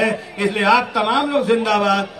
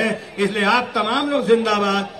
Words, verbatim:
इसलिए आप तमाम लोग जिंदाबाद।